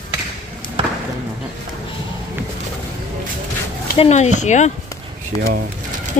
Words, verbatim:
在哪里洗啊？洗啊。